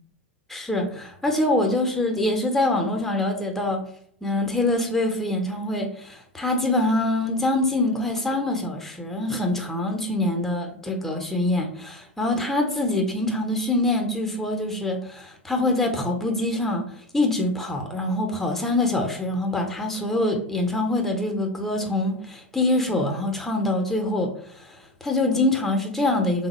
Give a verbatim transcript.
是，而且我就是也是在网络上了解到，嗯，Taylor Swift 演唱会，它基本上将近快三个小时，很长。去年的这个巡演，然后他自己平常的训练，据说就是他会在跑步机上一直跑，然后跑三个小时，然后把他所有演唱会的这个歌从第一首然后唱到最后，他就经常是这样的一个。